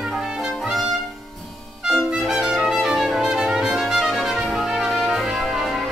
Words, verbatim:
(no speech)